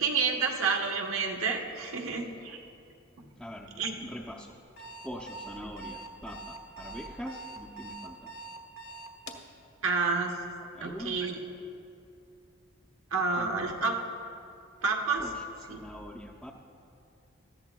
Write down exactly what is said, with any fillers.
Pimienta, sal, obviamente. A ver, repaso. Pollo, zanahoria, papa, arvejas. ¿Qué me falta? Ah, aquí. Ah, las pap papas. Pollo, zanahoria, papa.